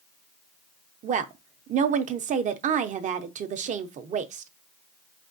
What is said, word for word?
Well, no one can say that I have added to the shameful waste.